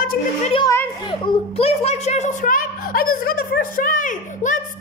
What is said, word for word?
watching this video, and please like, share, subscribe. I just got the first try. Let's